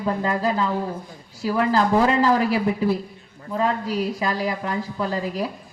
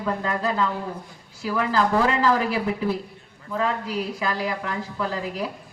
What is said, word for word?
ಬಂದಾಗ ನಾವು ಶಿವಣ್ಣ ಬೋರಣ್ಣ ಅವರಿಗೆ ಬಿಟ್ವಿ, ಮೊರಾರ್ಜಿ ಶಾಲೆಯ ಪ್ರಾಂಶುಪಾಲರಿಗೆ.